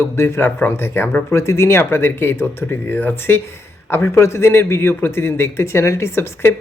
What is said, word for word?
দুই প্ল্যাটফর্ম থেকে আমরা প্রতিদিনই আপনাদেরকে এই তথ্যটি দিয়ে যাচ্ছি। আপনি প্রতিদিনের ভিডিও প্রতিদিন দেখতে চ্যানেলটি সাবস্ক্রাইব